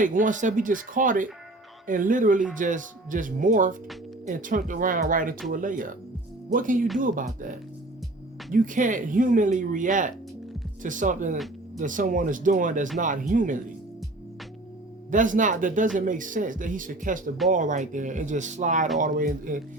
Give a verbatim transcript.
one step, he just caught it and literally just just morphed and turned around right into a layup. What can you do about that? You can't humanly react to something that someone is doing that's not humanly. That's not, that doesn't make sense that he should catch the ball right there and just slide all the way in, in,